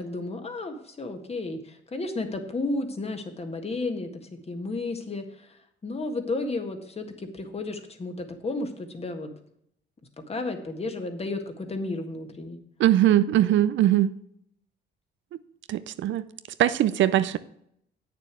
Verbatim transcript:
Думаю: "А, всё окей". Конечно, это путь, знаешь, это борение, это всякие мысли, но в итоге вот всё-таки приходишь к чему-то такому, что тебя вот успокаивает, поддерживает, даёт какой-то мир внутренний. Мгм, мгм, мгм. Точно, да. Спасибо тебе большое.